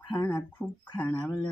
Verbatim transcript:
खाना खूब खाना वाला